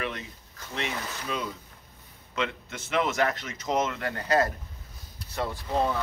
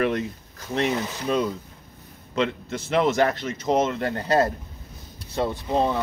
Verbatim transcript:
really clean and smooth. But the snow is actually taller than the head, so it's falling